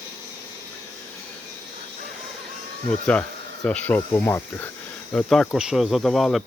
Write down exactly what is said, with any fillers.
Ну, це, це що по матках. Також задавали